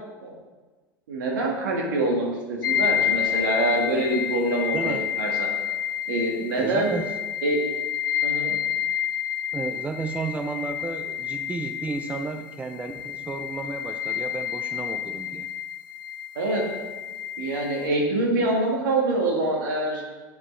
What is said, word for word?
Neden kalifiye olmak istesinler ki mesela eğer böyle bir program Değil ortaya mi? çıkarsa? Eee, E, neden? zaten Eee Hı hı. Eee, zaten son zamanlarda ciddi ciddi insanlar kendilerini sorgulamaya başladı. Ya ben boşuna mı okudum diye. Evet. Yani eğitimin bir anlamı kalmıyor o zaman eğer